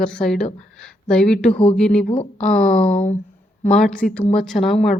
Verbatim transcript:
side ದಯವಿಟ್ಟು ಹೋಗಿ ನೀವು ಮಾಡಿಸಿ ತುಂಬ ಚೆನ್ನಾಗಿ ಮಾಡಿ